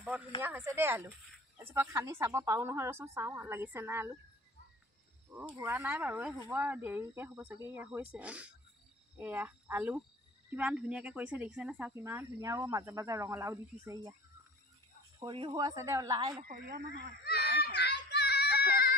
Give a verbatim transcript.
বৰ ধুনীয়া হৈছে দেই আলু এজোপা খানি চাব পাৰোঁ নহয় ৰচোন চাওঁ লাগিছে নাই আলু অঁ হোৱা নাই বাৰু এই হ'ব দেৰিকৈ হ'ব চাগে এয়া হৈছে এয়া আলু কিমান ধুনীয়াকৈ কৰিছে দেখিছেনে চাওক কিমান ধুনীয়া হ'ব মাজে মাজে ৰঙালাও দি থৈছে এয়া সৰিয়হো আছে দে লাই সৰিয়হ নহয়